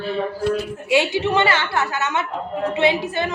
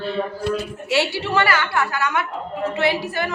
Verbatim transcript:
eighty two মানে আঠাশ আর আমার টোয়েন্টি সেভেন